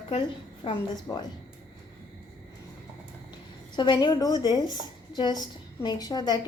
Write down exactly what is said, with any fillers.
circle from this ball. So when you do this, just make sure that